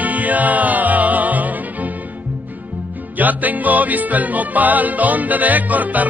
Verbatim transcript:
Ya tengo visto el nopal donde de cortar